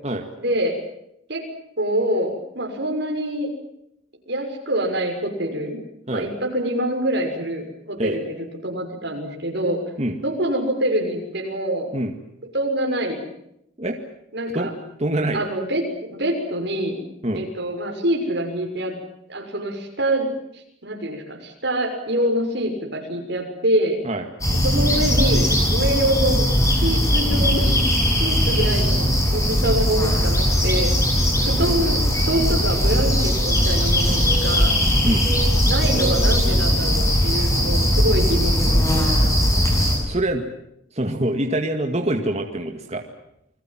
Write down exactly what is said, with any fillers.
はい。で、結構、まあそんなに安くはないホテル、まあはい。一泊にまんぐらいするホテルええ。にずっと泊まってたんですけど、うん。どこのホテルに行っても、うん。布団がない。え布団なんか、布団がない。あの、ベッ、ベッドに、うん。えっと、まあシーツが引いてあっ、あ、その下、なんていうんですか、下用のシーツが引いてあって、はい。その上に、上用のシーツ状、シーツぐらいの重さのものしかなくて、布団、布団とかブランケットみたいなものがうん。ないのはなんでなんだろうっていうのをすごい疑問に思ってました。それは、その、イタリアのどこに泊まってもですか？